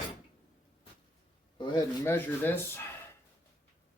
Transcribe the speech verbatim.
Go ahead and measure this.